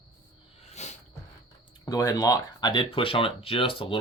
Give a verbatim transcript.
Go ahead and lock. I did push on it just a little